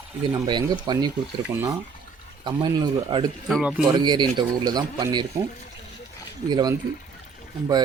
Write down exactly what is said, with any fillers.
இது நம்ம எங்கே பண்ணி கொடுத்துருக்கோம்னா கம்மனூர் அடுத்து கொரங்கேரின்ற ஊரில் தான் பண்ணியிருக்கோம். இதில் வந்து நம்ம